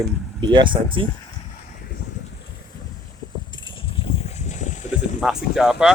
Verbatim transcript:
bien senti. This is Masikapa.